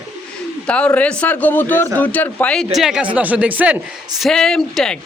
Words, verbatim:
তাও রেসার কবুতর দুইটার পায়ের ট্যাগ আছে দর্শক দেখছেন সেম ট্যাগ